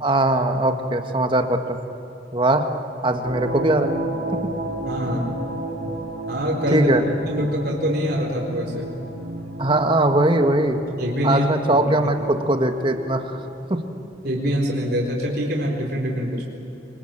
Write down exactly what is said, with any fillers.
हाँ, ओके, समाचार पत्र। वाह, आज मेरे को भी आ रहा है। हाँ हाँ, कल ठीक है। हम लोग तो कल तो नहीं आ रहा था पूरा से। हाँ हाँ, वही वही। एक भी नहीं आज मैं आंसर चौंक गया, मैं खुद को देख के इतना। एक भी आंसर नहीं दिया था। अच्छा ठीक है, मैं डिफरेंट डिफरेंट पूछूं।